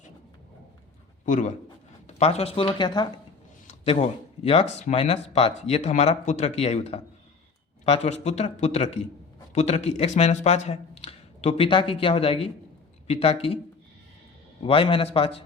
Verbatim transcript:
पूर्व। तो पाँच वर्ष पूर्व क्या था, देखो यक्स माइनस पाँच, ये तो हमारा पुत्र की आयु था। पाँच वर्ष पुत्र पुत्र की पुत्र की एक्स माइनस पाँच है, तो पिता की क्या हो जाएगी, पिता की वाई माइनस पाँच।